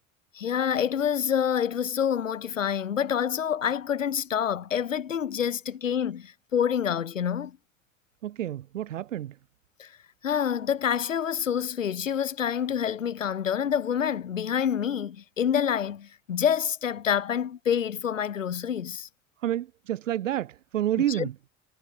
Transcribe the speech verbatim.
Yeah, it was uh, it was so mortifying, but also I couldn't stop. Everything just came pouring out, you know. Okay, what happened? Ah, the cashier was so sweet. She was trying to help me calm down, and the woman behind me in the line just stepped up and paid for my groceries. I mean, just like that, for no Just, reason.